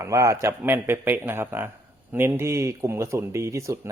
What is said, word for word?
ว่าจะแม่นเป๊ะๆนะครับนะเน้นที่กลุ่มกระสุนดีที่สุดนะ